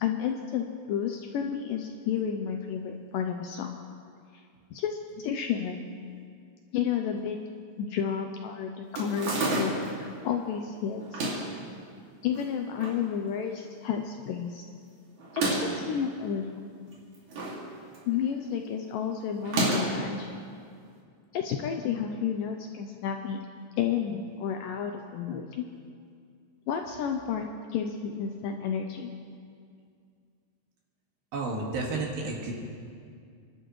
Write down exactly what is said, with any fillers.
An instant boost for me is hearing my favorite part of a song. Just to share, you know, the beat drop or the chorus that always hits, even if I'm in the worst headspace. It puts me at a little. Music is also emotional energy. It's crazy how few notes can snap me in or out of the mood. What song part gives you instant energy? Oh, definitely a good